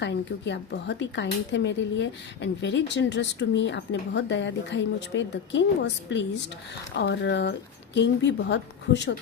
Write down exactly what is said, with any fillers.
Kind, क्योंकि आप बहुत ही काइंड थे मेरे लिए and very generous to me. आपने बहुत दया दिखाई मुझ पे। द किंग वॉज प्लीज्ड और किंग भी बहुत खुश